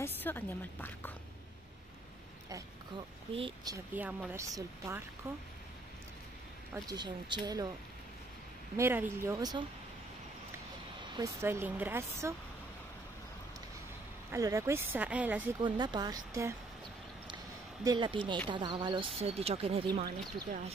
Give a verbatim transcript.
Adesso andiamo al parco. Ecco, qui ci avviamo verso il parco. Oggi c'è un cielo meraviglioso. Questo è l'ingresso. Allora, questa è la seconda parte della pineta d'Avalos, di ciò che ne rimane più che altro.